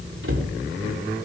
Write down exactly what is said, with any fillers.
(no speech)